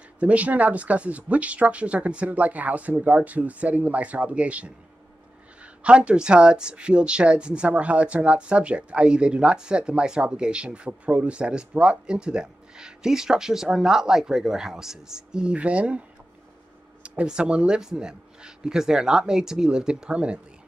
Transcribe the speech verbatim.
The Mishnah now discusses which structures are considered like a house in regard to setting the Meiser obligation. Hunters' huts, field sheds, and summer huts are not subject, that is they do not set the Meiser obligation for produce that is brought into them. These structures are not like regular houses, even if someone lives in them, because they are not made to be lived in permanently.